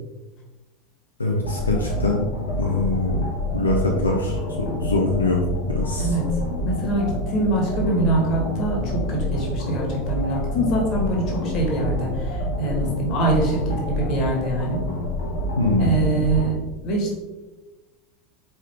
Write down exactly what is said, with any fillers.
Evet, gerçekten eee mülakatlar zo- zorluyor biraz. Evet. Mesela gittiğim başka bir mülakatta çok kötü geçmişti gerçekten mülakatım. Zaten böyle çok şey bir yerde. E, nasıl diyeyim? Aile şirketi gibi bir yerde yani. Hmm. E, ve işte